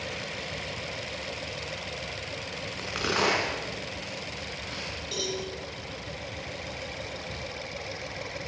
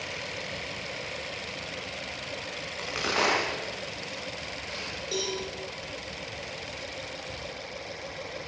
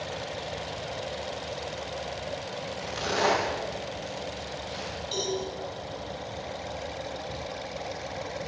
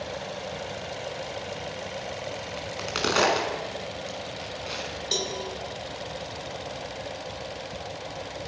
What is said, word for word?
(no speech)